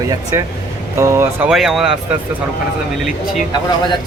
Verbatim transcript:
হয়ে যাচ্ছে। তো সবাই আমরা আস্তে আস্তে শাহরুখ খানের সাথে মিলে নিচ্ছি। এখন আমরা যাচ্ছি